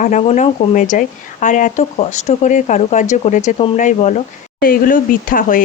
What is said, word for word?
আনাগোনাও কমে যায়। আর এত কষ্ট করে কারুকার্য করেছে তোমরাই বলো, এইগুলো বৃথা হয়ে